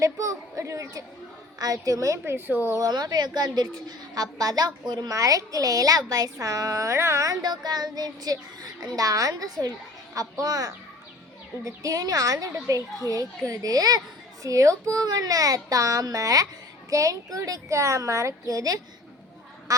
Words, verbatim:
இப்போ ஒரு அதுமே பேசுவோமா போய் உட்காந்துருச்சு. அப்பதான் ஒரு மரக்கிளையில வயசான ஆந்தை உட்காந்துருச்சு. அந்த ஆந்தை சொல் அப்போ இந்த தேனி ஆந்தோட போய் கேட்குது, சிவப்பு வண்ண தாமரை தேன் குடிக்க மறக்குது.